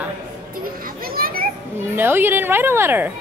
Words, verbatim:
Do you have a letter? No, you didn't write a letter.